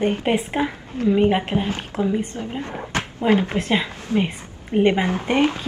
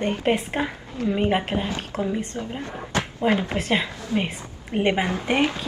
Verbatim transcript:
de pesca. Me iba a quedar aquí con mi suegra. Bueno, pues ya me levanté.